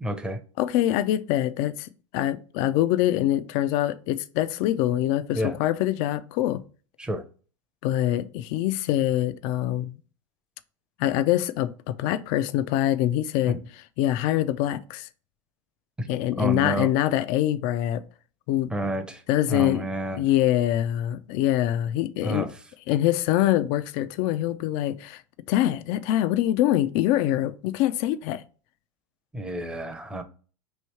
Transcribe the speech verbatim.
Okay. Okay, I get that. That's I I Googled it and it turns out it's that's legal, you know, if it's Yeah, required for the job, cool. sure. But he said, um, I, I guess a, a black person applied and he said, yeah, hire the blacks. And and, Oh and not and no. not an Arab who Right. Oh doesn't, man. yeah, yeah. He Ugh. and, and his son works there too, and he'll be like, Dad, Dad, Dad, what are you doing? You're Arab. You can't say that. Yeah.